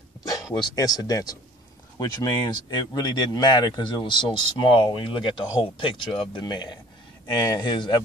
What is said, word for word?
was incidental, which means it really didn't matter because it was so small when you look at the whole picture of the man and his